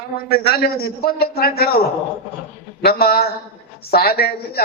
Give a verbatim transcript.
ಇಪ್ಪತ್ತೊಂದು ಸಾಯಂಕಾಲ ನಮ್ಮ ಶಾಲೆಯಲ್ಲಿ